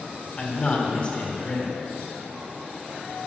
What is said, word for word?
I'm not his favorite.